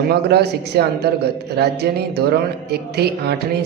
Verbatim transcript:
સમગ્ર શિક્ષા અંતર્ગત રાજ્યની ધોરણ એકથી આઠની